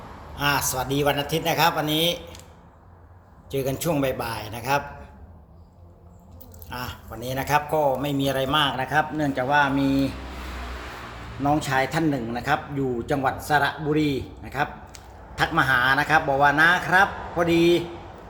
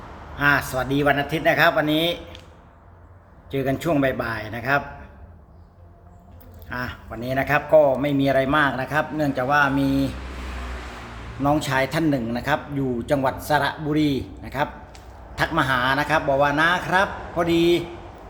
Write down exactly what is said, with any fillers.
อ่าสวัสดีวันอาทิตย์นะครับวันนี้เจอกันช่วงบ่ายๆนะครับอ่าวันนี้นะครับก็ไม่มีอะไรมากนะครับเนื่องจากว่ามีน้องชายท่านหนึ่งนะครับอยู่จังหวัดสระบุรีนะครับทักมาหานะครับบอกว่าน้าครับพอดี